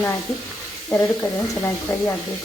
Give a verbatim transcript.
ಹಾಕಿ ಎರಡು ಕಡೆಯೂ ಚೆನ್ನಾಗಿ ಫ್ರೈ ಆಗಬೇಕು.